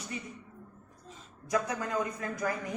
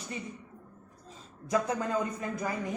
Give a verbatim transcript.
जब तक मैंने ओरिफ्लेम ज्वाइन नहीं